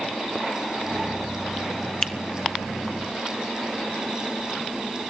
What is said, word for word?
(no speech)